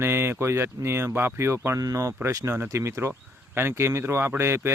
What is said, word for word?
ને કોઈ જાતની બાફીઓ પણનો પ્રશ્ન નથી મિત્રો, કારણ કે મિત્રો આપણે